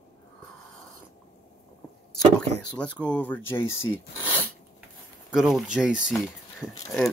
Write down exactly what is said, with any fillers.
Okay, so let's go over J C. Good old J C. And